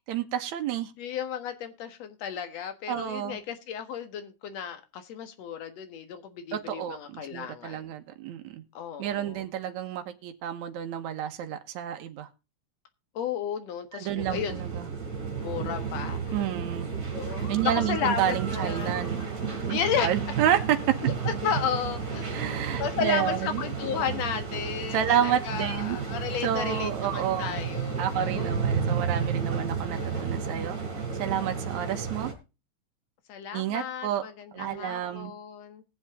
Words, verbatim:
Temptasyon, eh. Yung mga temptasyon talaga, pero yun nga, Oo. eh, kasi ako dun ko na kasi mas mura dun, eh, dun ko binibili yung Totoo, mga mas mura kailangan. talaga dun, mm. Meron din Oo. talagang makikita mo dun na wala sa la sa iba. Oo 'no, tas Dun lang ayun, talaga. mura pa. Mm. Oo, Yun nga naku lang minsan salamat galing China diyan. 'no. Yun nga, Mahal. totoo. Oh, salamat sa Ayan. kwentuhan natin Salamat talaga din. So relate na relate naman oo, tayo. ako rin naman. So marami rin naman akong natutunan sa'yo. Salamat sa oras mo. Ingat Salamat, po, magandang paalam. hapon.